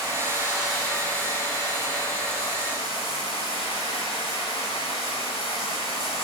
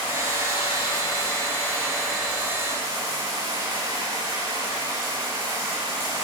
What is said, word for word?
(no speech)